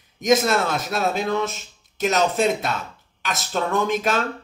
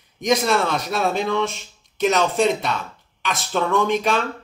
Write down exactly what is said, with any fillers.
Y es nada más y nada menos que la oferta astronómica